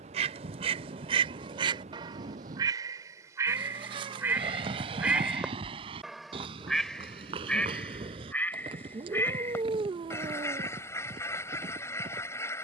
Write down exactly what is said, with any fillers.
(no speech)